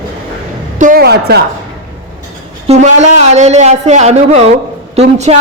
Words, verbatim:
तो वाचा. तुम्हाला आलेले असे अनुभव तुमच्या